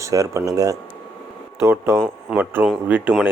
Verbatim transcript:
Share பண்ணுங்கள். தோட்டம் மற்றும் வீட்டுமனை